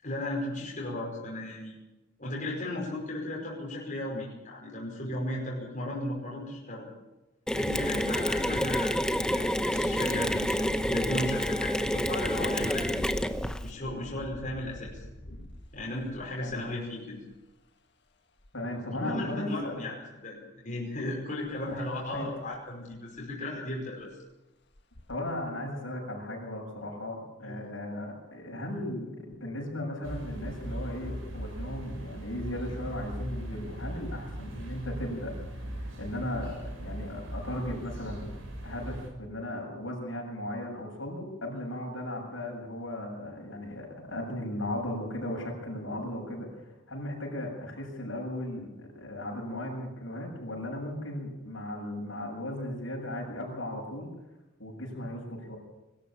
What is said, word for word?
لا لا، هي ما بتمشيش كده خالص انا يعني. وانت كرياتين المفروض كده كده بتاخده بشكل يومي، يعني ده المفروض يوميا تاخده، اتمرنت ما اتمرنتش لا. كده كده عشان تاخد شغال يعني، الكرياتين مساعد حاجه، بس طبعا اللي هو ايه، مش هو مش هو اللي فاهم الاساس، يعني ده ممكن تبقى حاجه ايوه ثانويه فيه كده. تمام. طب انا المهم انا عايز بجد. اتمرن يعني صدقني يعني كل الكلام ده لو اه على التمرين، بس الفكره واحد يبدا بس. طب انا انا عايز اسالك على حاجه بقى بصراحه. آه، هل بالنسبه مثلا للناس اللي هو ايه وزنهم يعني ايه زياده شويه وعايزين ينزلوا، هل الاحسن ان انت تبدا ان انا يعني اتارجت مثلا هدف ان انا وزن يعني معين اوصل له قبل ما اقعد العب بقى اللي هو يعني ابني العضل وكده واشكل العضله وكده؟ هل محتاجه اخس الاول آه، عدد معين من الكيلوهات، ولا انا ممكن مع ال- مع الوزن الزياده عادي ابدا على طول والجسم هيظبط لوحده؟